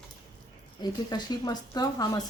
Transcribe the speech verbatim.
एक एक अशी मस्त हा मसाला